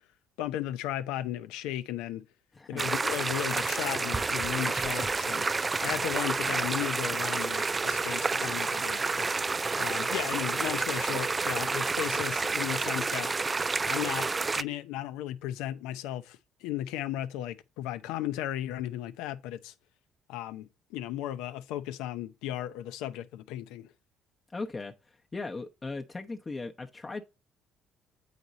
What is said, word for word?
bump into the tripod and it would shake, and then it would go a really good shot and it would wind itself. So I had to learn to kind of maneuver around it. Um, yeah, I mean, long story short, so with SpaceX in the sunset, I'm not in it, and I don't really present myself in the camera to like provide commentary or anything like that, but it's um, you know, more of a, a focus on the art or the subject of the painting. Okay. Yeah. Uh, technically, I, I've tried